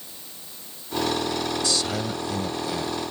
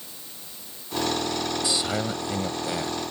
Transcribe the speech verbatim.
Silent thing up there.